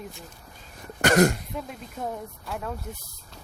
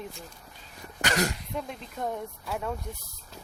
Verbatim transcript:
Simply because I don't just